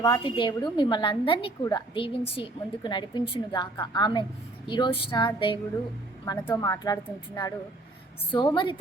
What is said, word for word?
వాటి దేవుడు మిమ్మల్ని అందరినీ కూడా దీవించి ముందుకు నడిపించునుగాక. ఆమెన్. ఈ రోజున దేవుడు మనతో మాట్లాడుతుంటున్నాడు. సోమరి